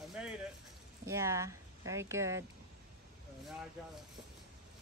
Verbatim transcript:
I made it. Yeah, very good. So now I gotta